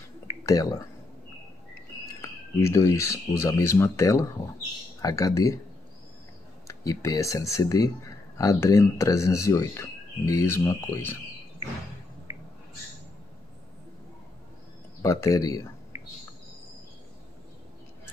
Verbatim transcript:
tela. Os dois usam a mesma tela, ó, H D, I P S L C D, Adreno trezentos e oito, mesma coisa. Bateria.